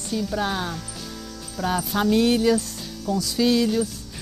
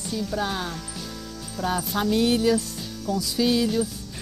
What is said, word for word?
Assim, para para famílias, com os filhos.